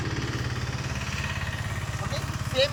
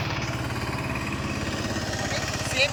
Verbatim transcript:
okay, same